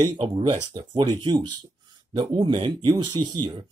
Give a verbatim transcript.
day of rest for the Jews. The woman you see here